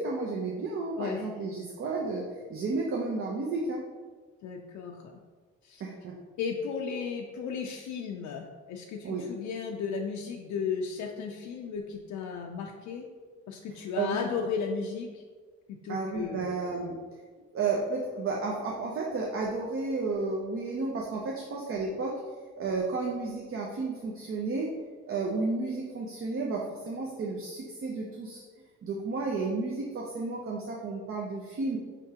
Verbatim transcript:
Ah, moi j'aimais bien, hein, par Ouais. exemple les G-Squad, heu, j'aimais quand même leur musique, hein. D'accord. Et pour les pour les films, est-ce que tu te Oui. souviens de la musique de certains films qui t'a marqué? Parce que tu as Heu adoré la musique plutôt Ah oui, que bah, mmh, heu, peut bah, en en en fait, heu, adorer, heu, oui et non, parce qu'en fait, je pense qu'à l'époque, heu, quand une musique, un film fonctionnait, heu, ou une musique fonctionnait, bah, forcément, c'était le succès de tous. Donc moi, il y a une musique forcément comme ça, qu'on me parle de film